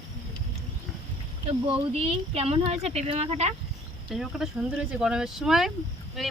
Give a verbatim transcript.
তো বৌদি কেমন হয়েছে পেঁপে মাখাটা? পেঁপে মাখাটা সুন্দর হয়েছে, গরমের সময়